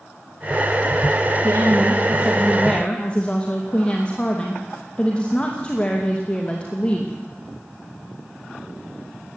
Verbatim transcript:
Yeah, you know, it's certainly rare, as is also Queen Anne's farthing, but it is not such a rarity as we are led to believe.